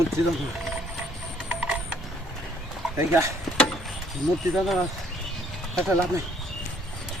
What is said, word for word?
Murtidan এই গা মূর্তি দাদা একটা লাভ নেই